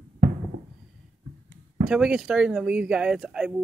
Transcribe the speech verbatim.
Until we get started in the weave, guys, I will